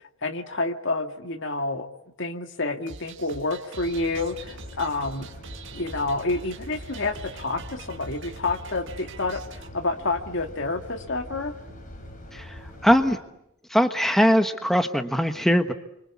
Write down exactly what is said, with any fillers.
Any type of, you know, things that you think will work for you, um, you know, e even if you have to talk to somebody, have you talked to th thought about talking to a therapist ever? Um, thought has crossed my mind here, but